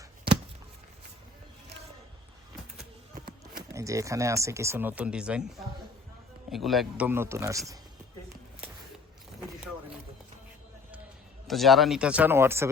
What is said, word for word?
এই যে এখানে আছে কিছু নতুন ডিজাইন, এগুলো একদম নতুন আসছে। তো যারা নিতে চান হোয়াটসঅ্যাপে